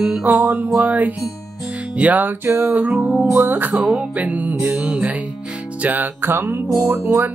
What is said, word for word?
อ่อนไหวอยากจะรู้ว่าเขาเป็นยังไงจากคำพูดวัน